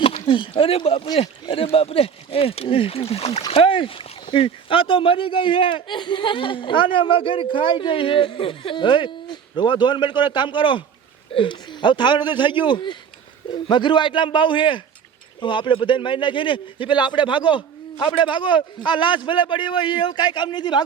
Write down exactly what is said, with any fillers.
अरे बाप रे, अरे बाप रे, आ तो मरी गई है, आने मगर खाई गई है। रोवा धोन बंद करो, काम करो। अब थाव नहीं થઈ ગયું, મગરું આટલામાં બાવ છે, તો આપણે બધાને મારી નાખીએ ને, એ પેલા આપણે ભાગો, આપણે ભાગો, આ લાશ ભલે પડી હોય એ કાઈ કામ નથી, ભાગો।